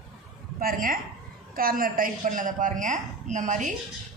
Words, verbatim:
பாருங்கள், corner type பண்ணதை பாருங்கள். இந்த மாதிரி